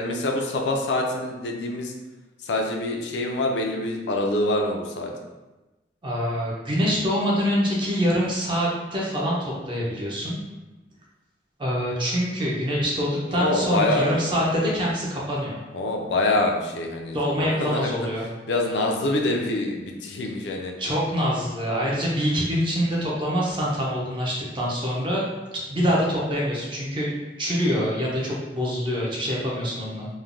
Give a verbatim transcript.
Mesela bu sabah saati dediğimiz sadece bir şey mi var? Belli bir aralığı var mı bu saatin? Aa, güneş doğmadan önceki yarım saatte falan toplayabiliyorsun. Aa, çünkü güneş doğduktan O sonraki yarım bayağı saatte de kendisi kapanıyor. o bayağı şey hani Dolma yapılamaz oluyor. biraz nazlı bir de bir bitiymiş hani. Çok nazlı. Ayrıca bir iki gün içinde toplamazsan tam olgunlaştıktan sonra t- bir daha da toplayamıyorsun. Çünkü çürüyor ya da çok bozuluyor. Hiçbir şey yapamıyorsun onunla.